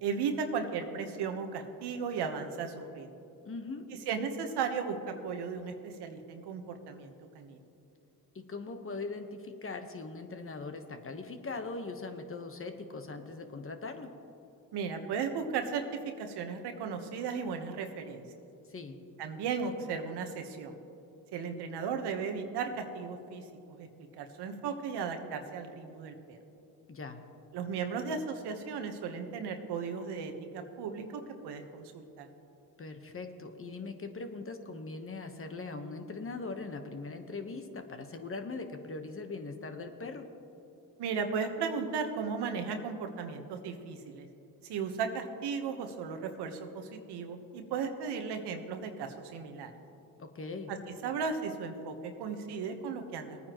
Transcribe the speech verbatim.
Evita cualquier presión o castigo y avanza a su ritmo. Ujú. Y si es necesario, busca apoyo de un especialista en comportamiento canino. ¿Y cómo puedo identificar si un entrenador está calificado y usa métodos éticos antes de contratarlo? Mira, puedes buscar certificaciones reconocidas y buenas referencias. Sí. También observa una sesión. Si el entrenador debe evitar castigos físicos, explicar su enfoque y adaptarse al ritmo del perro. Ya. Los miembros de asociaciones suelen tener códigos de ética públicos que puedes consultar. Perfecto. Y dime qué preguntas conviene hacerle a un entrenador en la primera entrevista para asegurarme de que priorice el bienestar del perro. Mira, puedes preguntar cómo maneja comportamientos difíciles, si usa castigos o solo refuerzo positivo, y puedes pedirle ejemplos de casos similares. Ok. Así sabrás si su enfoque coincide con lo que andas